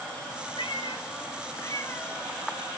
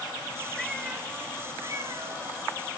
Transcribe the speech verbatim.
(no speech)